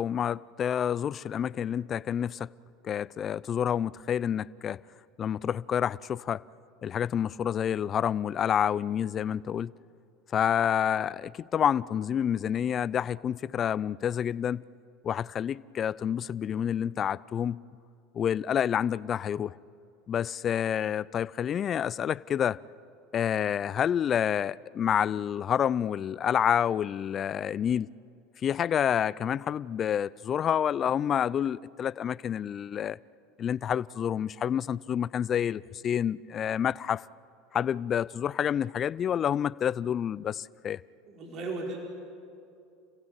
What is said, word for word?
وما تزورش الأماكن اللي أنت كان نِفْسك ت تزورها ومتخيّل إنّك لمّا تروح القاهرة هتشوفها، الحاجات المشهورة زي الهرم والقلعة والنيل زي ما أنت قُلت. فأكيد طبعًا تنظيم الميزانية ده هيكون فكرة ممتازة جدًا، وهتخلّيك تنبسط باليومين اللي أنت قعدتهم، والقلق اللي عندك ده هيروح. بس آه، طيب خلّيني أسألك كده، آآ هل آه، مع الهرم والقلعة والنيل، في حاجة كمان حابب آه، تزورها والّا هم دول التلات أماكن ال اللي أنت حابب تزورهم؟ مش حابب مثلًا تزور مكان زي الحسين، آآ متحف، حابب تزور حاجة من الحاجات دي والّا هم التلاتة دول بس كفاية؟ والله هو ده